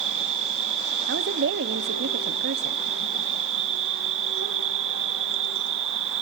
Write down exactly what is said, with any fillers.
I was a very insignificant person.